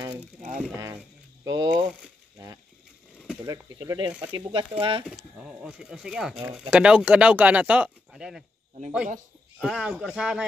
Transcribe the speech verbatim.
Nah, to. Nah. Sulod, isulod din pati bugas to ha. Oo, oh, sige ah. Kadaog kadaog ka na to. Ano yan? Anong bugas? Ah, ang karsana.